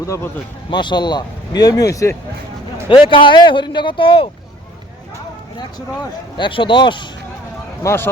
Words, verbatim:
মাশাআল্লাহ বিএমই হইছে। এ কাহা এ হরিণটা কত? একশো দশ। একশো দশ মাশাআল্লাহ।